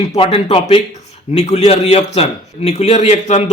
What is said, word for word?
important topic, nuclear reaction. Nuclear reaction